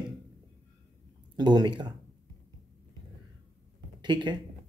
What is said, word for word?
भूमिका। ठीक है।